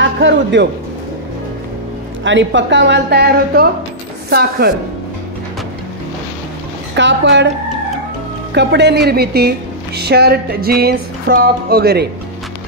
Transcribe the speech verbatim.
साखर उद्योग आणि पक्का माल तयार होतो साखर, कापड, कपडे निर्मिती, शर्ट, जीन्स, फ्रॉक वगैरे।